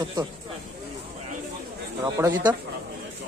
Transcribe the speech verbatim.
सत्तर और अपड़ा जीता